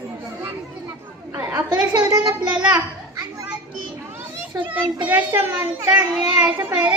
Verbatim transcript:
आपल्या संविधान आपल्याला स्वतंत्र, समानता, न्यायाचा